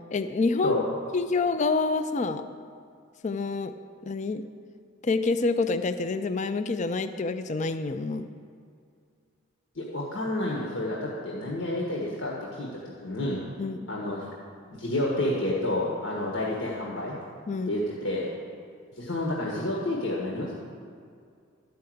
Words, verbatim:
え、日本そ企業側はさ、その、何提携することに対して全然前向きじゃないってわけじゃないんやんな。いや、わかんないよ、それが。だって何がやりたいですかって聞いたときに、うん、あの、事業提携と、あの、代理店販売って言っうん。てて、で、その、だから事業提携が何を